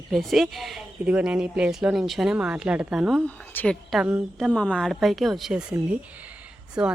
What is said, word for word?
చెప్పేసి ఇదిగో నేను ఈ ప్లేస్లో నించొనే మాట్లాడతాను. చెట్టు అంతా మా మాడపైకే వచ్చేసింది. సో